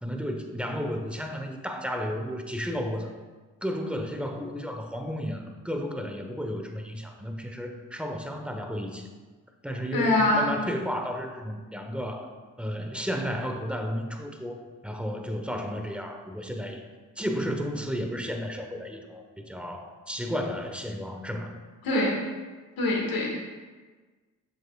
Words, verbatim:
可能就两个屋子，以前可能一大家子有有几十个屋子，各住各的，是一个故就像个皇宫一样的，各住各的，也不会有什么影响。可能平时烧个香，大家会一起。但是因为对慢慢啊，退化，导致这种两个呃现代和古代文明冲突，然后就造成了这样，比如说现在既不是宗祠，也不是现代社会的一种比较奇怪的现状，是吧？对对对。